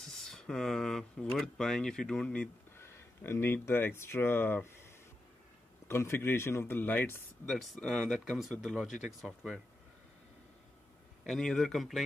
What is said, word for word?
It's uh, worth buying if you don't need uh, need the extra configuration of the lights that's uh, that comes with the Logitech software. Any other complaint?